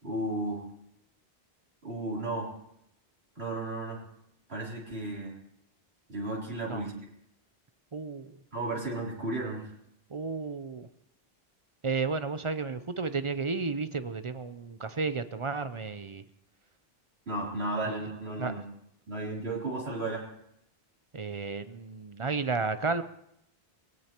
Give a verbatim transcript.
Uh, uh, no, no, no, no, no. Parece que llegó aquí la No. policía. Uh, No, parece que nos descubrieron. uh. Eh, bueno, vos sabés que me- justo me tenía que ir, ¿viste? Porque tengo un café que a tomarme y... No, no, dale, no, no, na- no. No, yo, ¿cómo salgo acá? eh, Águila Calp.